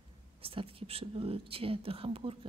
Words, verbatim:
Statki przybyły gdzie? Do Hamburga.